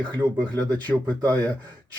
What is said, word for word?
Любих глядачів питає,